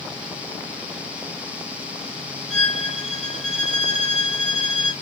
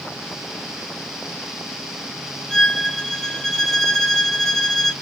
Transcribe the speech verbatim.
(no speech)